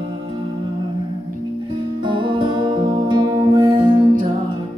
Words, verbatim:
(no speech)